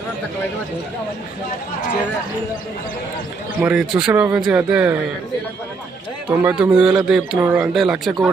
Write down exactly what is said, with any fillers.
మరి చూసిన అయితే తొంభై తొమ్మిది వేలు అయితే చెప్తున్నాడు, అంటే లక్ష